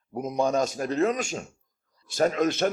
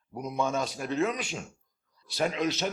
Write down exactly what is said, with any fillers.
Bunun manasını biliyor musun? Sen ölsen